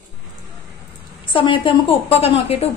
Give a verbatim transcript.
സമയത്ത് നമുക്ക് ഉപ്പൊക്കെ നോക്കിയിട്ട്